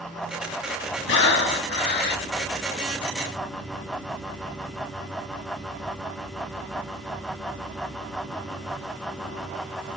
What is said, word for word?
(no speech)